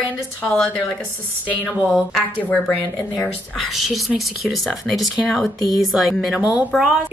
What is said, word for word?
brand is Tala. They're like a sustainable activewear brand, and they're, she just makes the cutest stuff. And they just came out with these like minimal bras.